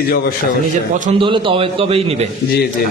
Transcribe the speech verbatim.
নিজের পছন্দ হলে তবে তবেই নিবে। জি জি।